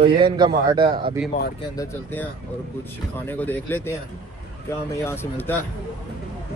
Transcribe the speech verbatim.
तो ये इनका मार्ट है। अभी मार्ट के अंदर चलते हैं और कुछ खाने को देख लेते हैं क्या हमें यहाँ से मिलता है।